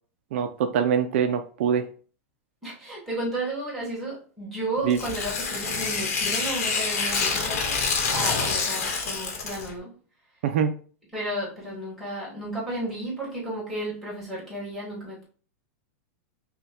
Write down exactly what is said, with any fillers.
No, totalmente no pude. Te cuento algo gracioso. Yo, Di cuando era pequeña, me metieron a una academia de música a empezar como piano, ¿no? Ujú. Pero pero nunca nunca aprendí porque como que el profesor que había nunca me